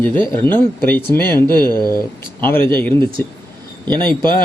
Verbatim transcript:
இது ரெண்டும் ப்ரைஸுமே வந்து ஆவரேஜாக இருந்துச்சு. ஏன்னா இப்போ